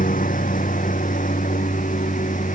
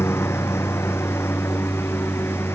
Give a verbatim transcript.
(no speech)